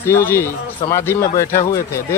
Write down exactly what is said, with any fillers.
शिव जी समाधि में बैठे हुए थे।